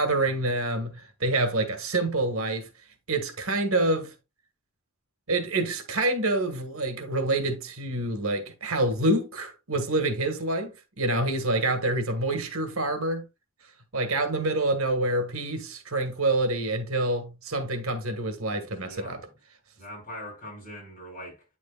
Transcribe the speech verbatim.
bothering them. They have like a simple life. It's kind of it, it's kind of like related to like how Luke was living his life. You know, he's like out there, he's a moisture farmer, like out in the middle of nowhere, peace, tranquility, until something comes into his life to mess it up. The Empire comes in, or like